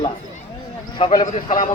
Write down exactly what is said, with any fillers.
সকলের প্রতি সালাম